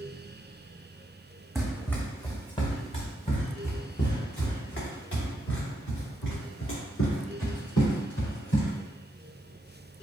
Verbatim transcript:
(no speech)